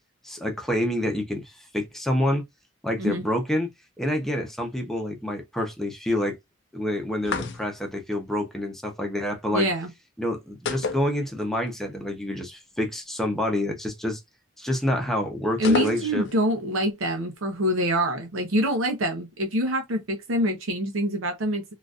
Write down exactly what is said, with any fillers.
uh, claiming that you can fix someone like mm-hmm. they're broken. And I get it. Some people like might personally feel like when, when they're depressed that they feel broken and stuff like that. But like, yeah. you know, just going into the mindset that like you could just fix somebody, it's just, just, it's just not how it works. It in a relationship. You don't like them for who they are. Like you don't like them. If you have to fix them or change things about them, it's